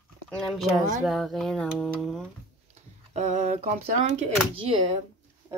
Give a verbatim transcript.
نمیشه از بقیه نمون. کامپیوترم که ال جیه،